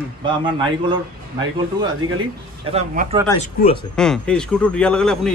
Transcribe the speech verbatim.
বা আমাৰ নাৰিকলৰ নাৰিকলটো আজিকালি এটা মাত্ৰ এটা স্ক্ৰু আছে সেই স্ক্ৰুটো দিয়াৰ লগে লগে আপুনি